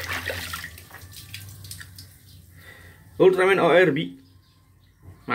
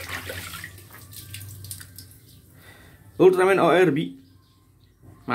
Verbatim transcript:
Ultraman O R B